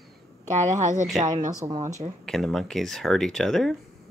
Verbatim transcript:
Guy that has a can, giant missile launcher. Can the monkeys hurt each other?